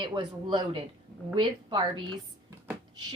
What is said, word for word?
It was loaded with Barbies,